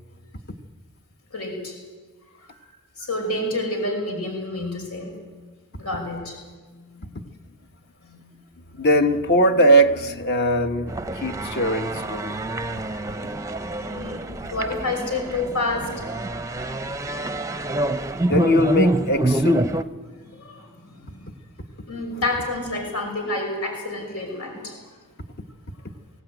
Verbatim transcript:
Great. So danger level medium you mean to say. Got it. Then pour the eggs and keep stirring slowly. What if I stir too fast? Alors, Then dites-moi, you'll make Milanov, egg aujourd'hui la soup. chambre. Mm, that sounds like something I accidentally invent.